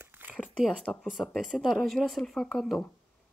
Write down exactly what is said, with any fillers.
hârtia asta pusă peste, dar aș vrea să-l fac cadou.